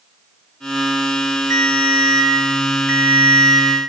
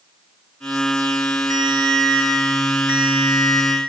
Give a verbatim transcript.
(no speech)